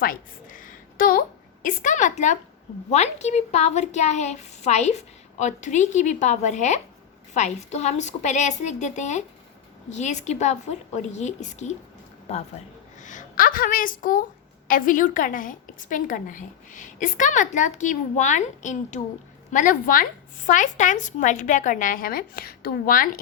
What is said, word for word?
Five. तो इसका मतलब वन की भी पावर क्या है फाइव और थ्री की भी पावर है फाइव। तो हम इसको पहले ऐसे लिख देते हैं, ये इसकी पावर और ये इसकी पावर। अब हमें इसको एवल्यूट करना है, एक्सपेंड करना है। इसका मतलब कि वन इंटू मतलब वन फाइव टाइम्स मल्टीप्लाई करना है हमें, तो वन